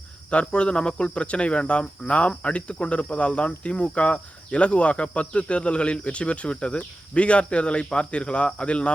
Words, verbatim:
தற்பொழுது நமக்குள் பிரச்சனை வேண்டாம், நாம் அடித்து கொண்டிருப்பதால் தான் திமுக இலகுவாக பத்து தேர்தல்களில் வெற்றி பெற்றுவிட்டது. பீகார் தேர்தலை பார்த்தீர்களா? அதில் நாம்